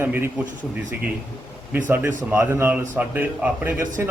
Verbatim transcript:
ਮੇਰੀ ਕੋਸ਼ਿਸ਼ ਹੁੰਦੀ ਸੀਗੀ ਵੀ ਸਾਡੇ ਸਮਾਜ ਨਾਲ ਸਾਡੇ ਆਪਣੇ ਵਿਰਸੇ